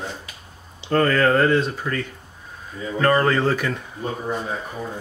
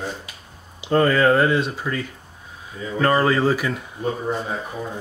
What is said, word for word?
Oh yeah, that is a pretty yeah, gnarly looking. Look around that corner.